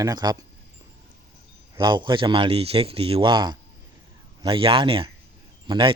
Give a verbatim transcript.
นะครับเราก็จะมารีเช็คดีว่าระยะเนี่ยมันได้